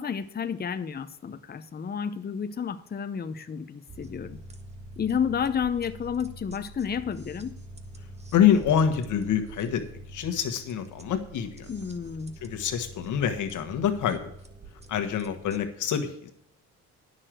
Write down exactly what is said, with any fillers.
yeterli gelmiyor aslına bakarsan. O anki duyguyu tam aktaramıyormuşum gibi hissediyorum. İlhamı daha canlı yakalamak için başka ne yapabilirim? Örneğin o anki duyguyu kaydetmek için sesli not almak iyi bir yöntem. Hımm. Çünkü ses tonun ve heyecanın da kaydedilir. Ayrıca notlarına kısa bir